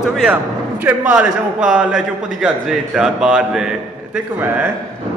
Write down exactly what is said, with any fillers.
Via, non c'è male, siamo qua a leggere un po' di gazzetta al bar. Te com'è?